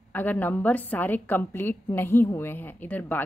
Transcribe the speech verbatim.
अगर नंबर सारे कंप्लीट नहीं हुए हैं, इधर बाकी